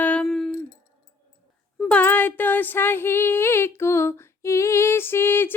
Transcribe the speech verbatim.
बादशाही को इसी